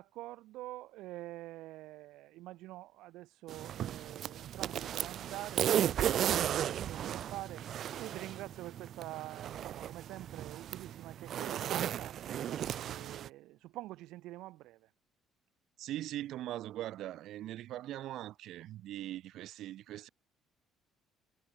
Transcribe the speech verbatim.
d'accordo, eh, immagino adesso eh, andare fare. Io ti ringrazio per questa, come sempre, utilissima chiacchierata. Suppongo ci sentiremo a breve. Sì, sì, Tommaso, guarda, eh, ne riparliamo anche di, di questi, di questi